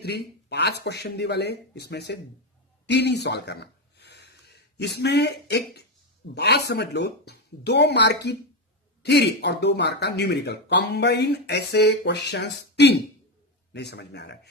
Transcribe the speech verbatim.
Three पांच question दिए वाले, इसमें से तीन ही सॉल्व करना। इसमें एक बात समझ लो, दो मार्क की थ्योरी और दो मार्क का न्यूमेरिकल कंबाइन, ऐसे क्वेश्चंस तीन नहीं समझ में आ रहा है।